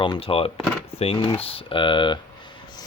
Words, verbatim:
type things. Uh,